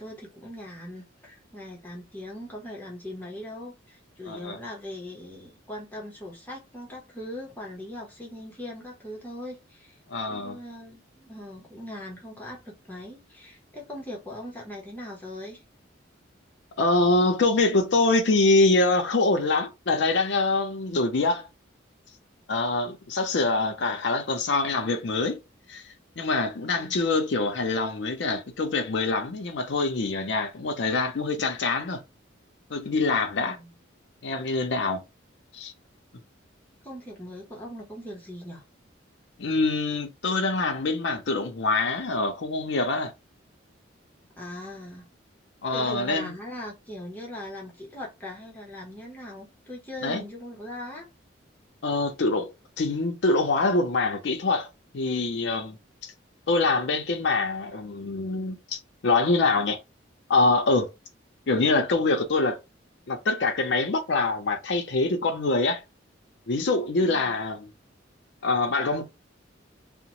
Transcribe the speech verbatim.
tôi thì cũng nhàn, ngày tám tiếng có phải làm gì mấy đâu, chủ yếu uh-huh. là về quan tâm sổ sách các thứ, quản lý học sinh sinh viên các thứ thôi. uh-huh. cũng, uh, cũng nhàn, không có áp lực mấy. Thế công việc của ông dạo này thế nào rồi? Ờ, công việc của tôi thì ờ, không ổn lắm, đợt này đang ờ, đổi việc. Ờ, sắp sửa cả khả năng tuần sau em làm việc mới, nhưng mà cũng đang chưa kiểu hài lòng với cả cái công việc mới lắm ấy. Nhưng mà thôi nghỉ ở nhà cũng một thời gian cũng hơi chán chán rồi, thôi cứ đi làm đã. Em như thế nào? Công việc mới của ông là công việc gì nhỉ? Ừm, tôi đang làm bên mảng tự động hóa ở khu công nghiệp á. À, tự Ờ động nên hóa là kiểu như là làm kỹ thuật à hay là làm như thế nào? Tôi chưa đấy. hình dung được ra. Ờ, tự động chính tự động hóa là một mảng của kỹ thuật, thì ờm, tôi làm bên cái mảng ừm, nói như nào nhỉ? Ờ, ừ, kiểu như là công việc của tôi là là tất cả cái máy móc nào mà thay thế được con người á, ví dụ như là ờ, bạn có